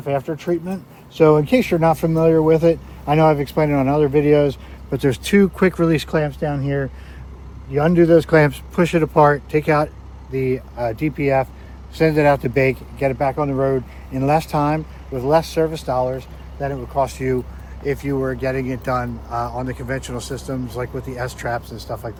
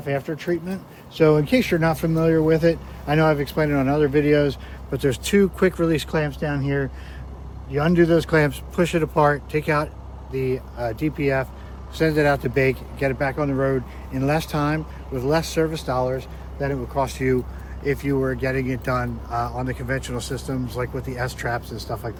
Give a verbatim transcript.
after treatment. So in case you're not familiar with it, I know I've explained it on other videos, but there's two quick release clamps down here. You undo those clamps, push it apart, take out the uh, D P F, send it out to bake, get it back on the road in less time with less service dollars than it would cost you if you were getting it done uh, on the conventional systems like with the S-traps and stuff like that.